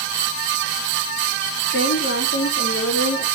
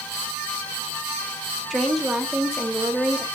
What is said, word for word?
Strange laughings and glittering